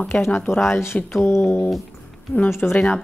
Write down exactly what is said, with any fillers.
machiaj natural și tu, nu știu, vrei